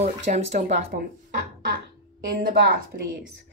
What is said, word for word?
Gemstone bath bomb. Ah, ah. In the bath, please.